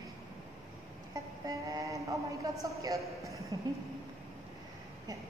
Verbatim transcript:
Happen. Oh my god, so cute. Yeah.